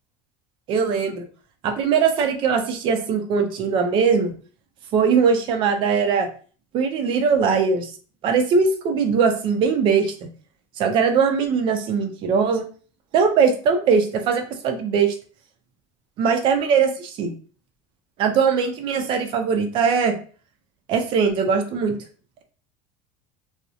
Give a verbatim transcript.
Eu lembro. A primeira série que eu assisti, assim, contínua mesmo, foi uma chamada era Pretty Little Liars. Parecia um Scooby-Doo, assim, bem besta. Só que era de uma menina, assim, mentirosa. Tão besta, tão besta. Fazer a pessoa de besta. Mas terminei de assistir. Atualmente, minha série favorita é, é Friends. Eu gosto muito.